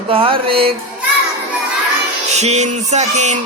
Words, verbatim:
ظهر রেখ শিন সাকিন